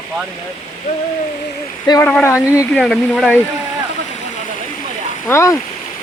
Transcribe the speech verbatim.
ஏய் வாடா வாடா அங்க நிக்கிறான்டா மீன் வாடா. ஏய் ஆ